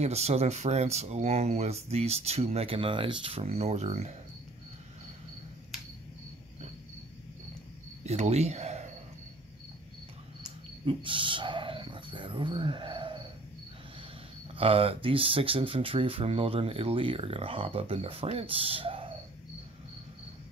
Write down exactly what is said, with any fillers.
into Southern France along with these two mechanized from Northern Italy. Oops, knock that over. Uh, these six infantry from Northern Italy are going to hop up into France.